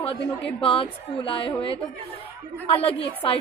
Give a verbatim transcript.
बहुत दिनों के बाद स्कूल आए हुए तो अलग ही एक्साइट